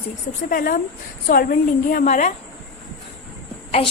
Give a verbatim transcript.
सबसे पहला हम सॉल्वेंट लेंगे हमारा